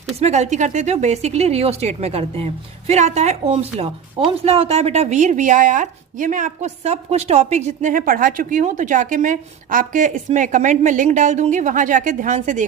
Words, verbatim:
इसमें गलती करते थे, बेसिकली रियोस्टेट में करते हैं। फिर आता है ओम्स लॉ। ओम्स लॉ होता है बेटा वीर वी आई आर। ये मैं आपको सब कुछ टॉपिक जितने हैं पढ़ा चुकी हूँ, तो जाके मैं आपके इसमें कमेंट में लिंक डाल दूंगी, वहां जाके ध्यान से देख